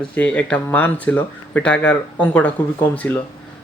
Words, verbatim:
যে একটা মান ছিল ওই টাকার অঙ্কটা খুবই কম ছিল।